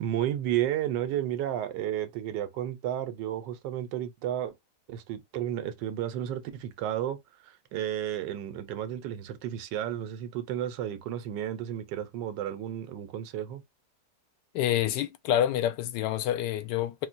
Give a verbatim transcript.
Muy bien, oye, mira, eh, te quería contar, yo justamente ahorita estoy terminando, estoy, voy a hacer un certificado eh, en, en temas de inteligencia artificial, no sé si tú tengas ahí conocimientos, si me quieras como dar algún, algún consejo. Eh, sí, claro, mira, pues digamos, eh, yo pues,